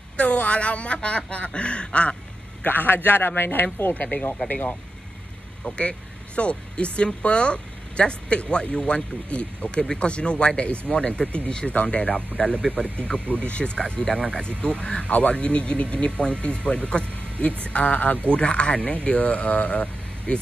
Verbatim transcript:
Tu alamak. Ah, Kak Hajar dah main handphone. Kak tengok, Kak tengok. Okay. So, it's simple. Just take what you want to eat. Okay. Because you know why? There is more than thirty dishes down there. Dah, dah lebih pada tiga puluh dishes kat hidangan kat situ. Awak gini, gini, gini pointing. Because it's uh, uh, godaan eh. Dia... Uh, uh,